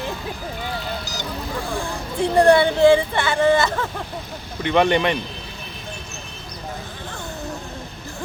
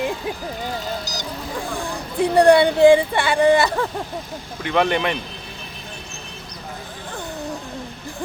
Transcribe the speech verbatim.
చిన్నదాని పేరు శారద. ఇప్పుడు ఇవాళ ఏమైంది?